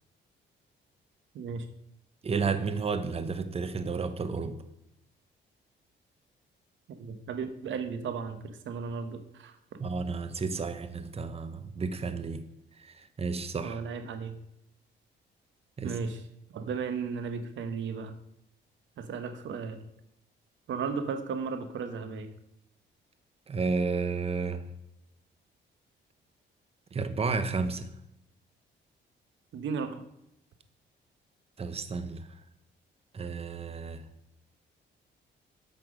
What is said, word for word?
ماشي. ايه الهد... مين هو الهداف التاريخي لدوري ابطال اوروبا؟ حبيب قلبي طبعا كريستيانو رونالدو. اه انا نسيت صحيح ان انت بيج فان ليه. ماشي اه صح. لعيب عليك. اسأل. ماشي، طب بما ان انا بيك فان ليه بقى، هسألك سؤال. رونالدو فاز كم مرة بالكرة الذهبية؟ آه... يا أربعة يا خمسة. اديني رقم. طب استنى. آه...